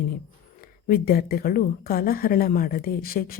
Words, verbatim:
ವಿದ್ಯಾರ್ಥಿಗಳು ಕಾಲಹರಣ ಮಾಡದೆ ಶೈಕ್ಷಣಿಕ